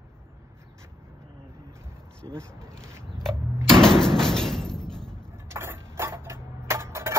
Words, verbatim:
See this?